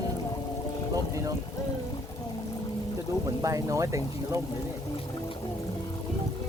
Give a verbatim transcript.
ร่มดีเนาะจะดูเหมือนใบน้อยแต่จริงๆร่มเลยเนี่ย